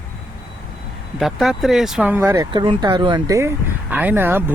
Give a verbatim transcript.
దత్తాత్రేయ స్వామి వారు ఎక్కడుంటారు అంటే ఆయన